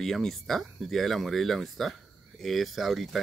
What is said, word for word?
Y amistad, el Día del Amor y la Amistad, es ahorita